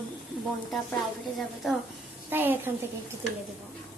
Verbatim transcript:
বোনটা প্রাইভেটে যাবে তো, তাই এখান থেকে একটু তুলে দেবো।